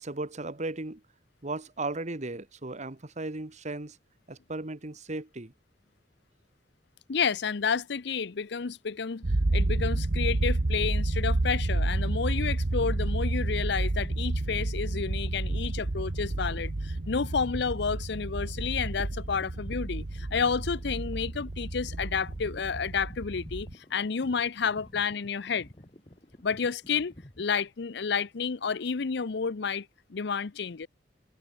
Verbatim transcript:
It's about celebrating what's already there, so emphasizing strengths, experimenting safety. Yes, and that's the key. It becomes becomes it becomes creative play instead of pressure. And the more you explore, the more you realize that each phase is unique and each approach is valid. No formula works universally, and that's a part of a beauty. I also think makeup teaches adaptive uh, adaptability, and you might have a plan in your head, but your skin lighten, lightning or even your mood might demand changes.